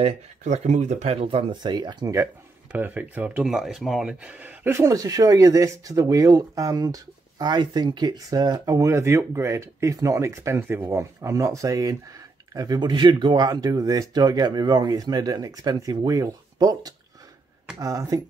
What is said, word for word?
because I can move the pedals and the seat, I can get perfect. So I've done that this morning. I just wanted to show you this to the wheel, and I think it's a, a worthy upgrade, if not an expensive one. I'm not saying everybody should go out and do this, don't get me wrong, it's made an expensive wheel, but uh, I think